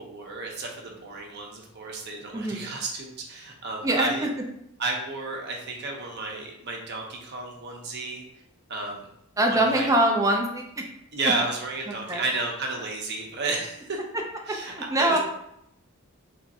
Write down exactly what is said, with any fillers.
were, except for the boring ones, of course. They didn't want to do Mhm. costumes. Um, I Yeah. I wore I think I wore my my Donkey Kong onesie. Um, A one of Donkey my Kong onesie? Yeah, I was wearing a donkey Okay. I know, kinda lazy, but I I was No.